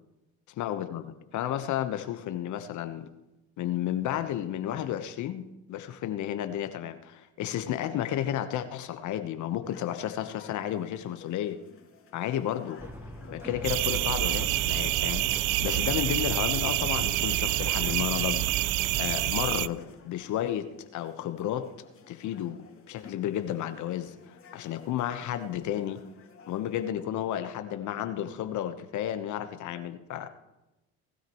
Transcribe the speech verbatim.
اسمها وجهة نظري. فانا مثلا بشوف ان مثلا من من بعد ال- من واحد وعشرين بشوف ان هنا الدنيا تمام. استثناءات ما كده كده هتحصل عادي، ما هو ممكن سبعتاشر سنه تسعتاشر سنه عادي وما يشيلش مسؤوليه عادي برضو. كده كده في كل قاعده وليها استثناءات، فاهم؟ بس ده من ضمن العوامل. اه طبعا يكون الشخص لحد ما نضج، آه مر بشويه او خبرات تفيده بشكل كبير جدا مع الجواز، عشان يكون معاه حد تاني. مهم جدا يكون هو الى حد ما عنده الخبره والكفايه انه يعرف يتعامل.